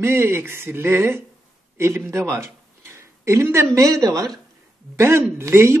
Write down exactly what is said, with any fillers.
M eksi L elimde var. Elimde M de var. Ben L'yi